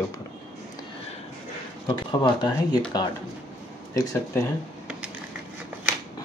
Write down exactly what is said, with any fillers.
ऊपर। ओके, अब आता है ये कार्ड, देख सकते हैं